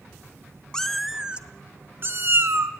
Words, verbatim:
(no speech)